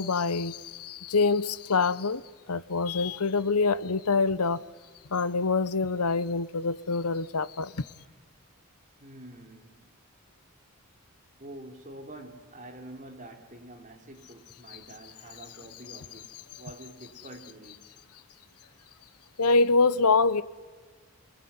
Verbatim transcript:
by James Clavell that was incredibly detailed uh, and immersive dive into the feudal Japan. Hmm. Oh, Shogun. I remember that being a massive book. My dad have a copy of it. Was it difficult to read? Yeah, it was long.